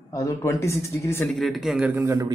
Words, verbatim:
அது twenty-six degree சென்டிகிரேடுக்கு எங்க இருக்குன்னு கண்டுபிடிக்கணும்.